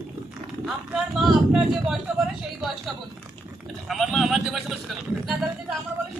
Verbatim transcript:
আপনার মা আপনার যে বয়সটা বলে সেই বয়সটা বলি। আমার মা আমার যে বয়সটা বলে সেটা বলবে না, তাহলে যেটা আমার বলে